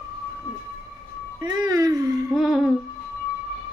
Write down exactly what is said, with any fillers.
Mm. Mm.